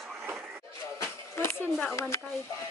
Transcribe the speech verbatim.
What's in that one, Tay?